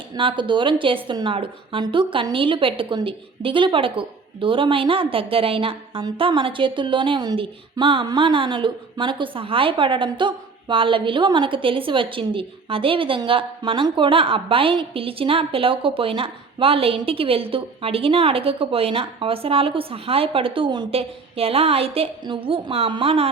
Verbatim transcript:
నాకు దూరం చేస్తున్నాడు అంటూ కన్నీళ్లు పెట్టుకుంది. దిగులు పడకు, దూరమైన దగ్గరైనా అంతా మన చేతుల్లోనే ఉంది. మా అమ్మా నాన్నలు మనకు సహాయపడడంతో వాళ్ళ విలువ మనకు తెలిసి వచ్చింది. అదేవిధంగా మనం కూడా అబ్బాయిని పిలిచినా పిలవకపోయినా, వాళ్ళ ఇంటికి వెళ్తూ అడిగినా అడగకపోయినా అవసరాలకు సహాయపడుతూ ఉంటే ఎలా అయితే నువ్వు మా అమ్మా నాన్న